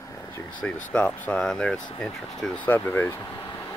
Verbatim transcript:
As you can see the stop sign there, it's the entrance to the subdivision.